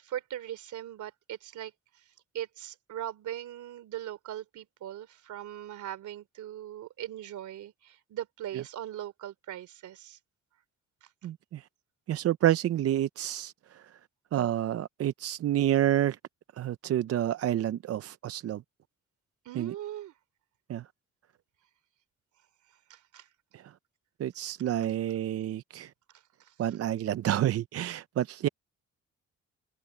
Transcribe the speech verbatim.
for tourism, but it's like it's robbing the local people from having to enjoy the Yeah. place on local prices. Okay. Yeah, surprisingly, it's uh it's near uh, to the island of Oslo. In Mm, yeah, yeah. So it's like one island away. But yeah,